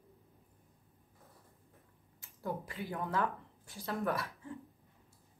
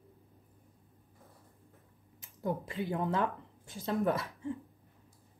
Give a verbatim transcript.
Donc plus il y en a, plus ça me va.